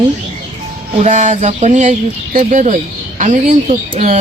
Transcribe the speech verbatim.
ওরা যখনই এই ঘুরতে বেরোয় আমি কিন্তু